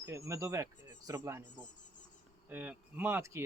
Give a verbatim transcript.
медовик зроблений був. Матки